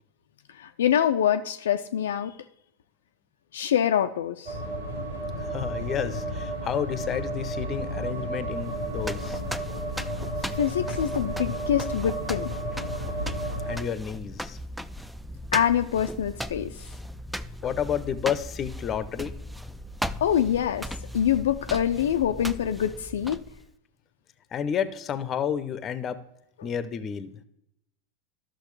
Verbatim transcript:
You know what stressed me out? Share autos. Yes, how decides the seating arrangement in those? Physics is the biggest victim, And your knees. and your personal space. What about the bus seat lottery? Oh, yes, you book early hoping for a good seat. And yet somehow you end up near the wheel.